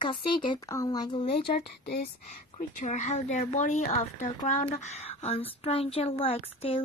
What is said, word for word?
casted unlike lizards, these creatures have their body off the ground on strange legs, tails,